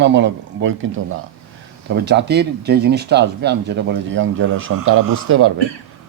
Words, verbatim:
মূলক বই কিন্তু না। তবে জাতির যে জিনিসটা আসবে, আমি যেটা বলি যে ইয়াং জেনারেশন তারা বুঝতে পারবে